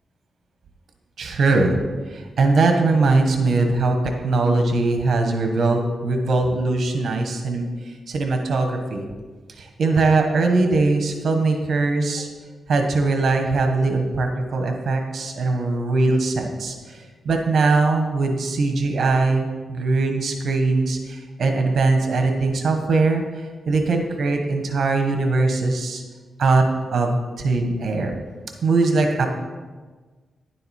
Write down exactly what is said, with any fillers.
True. And that reminds me of how technology has revol- revolutionized cinem- cinematography. In the early days, filmmakers had to rely heavily on practical effects and real sets. But now, with C G I, green screens, and advanced editing software, they can create entire universes out of thin air. Movies like